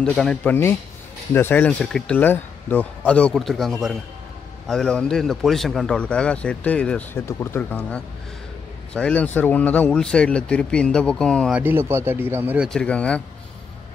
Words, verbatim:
வந்து கனெக்ட் பண்ணி இந்த சைலன்சர் கிட்டில் இதோ அதோ கொடுத்துருக்காங்க பாருங்கள். அதில் வந்து இந்த பொல்யூஷன் கண்ட்ரோலுக்காக சேர்த்து இதை சேர்த்து கொடுத்துருக்காங்க. சைலன்சர் ஒன்று தான் உள் சைடில் திருப்பி இந்த பக்கம் அடியில் பார்த்து அடிக்கிற மாதிரி வச்சுருக்காங்க.